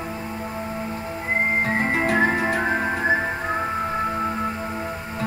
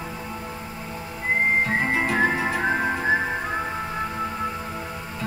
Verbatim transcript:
(no speech)